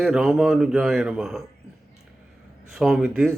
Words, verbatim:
ராமானுஜாய நமஹ. சுவாமி தேசிகன்